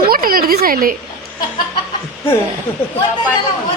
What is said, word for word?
मोठं दिसायले